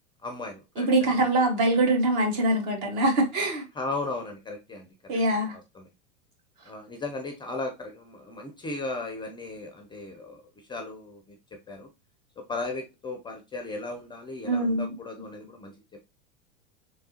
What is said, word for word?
అమ్మాయిని. ఇప్పుడు ఈ కరెక్టే అండి. కాలంలో అబ్బాయిలు గూడా ఉంటే మంచిదనుకుంటున్నా. ఆ! అవునవునండి. కరెక్టే అండి. కరెక్టే. యాహ్! వాస్తవమే. ఆ! నిజంగా అండి చాలా కరెక్ట్ మ మంచిగా ఇవన్నీ అంటే ఆహ్, విషయాలు మీరు చెప్పారు. సో, పరాయి వ్యక్తితో పరిచయాలు ఎలా ఉండాలి? ఎలా హ్మ్. ఉండకూడదు? అనేది కూడా మంచిగా చెప్పారు.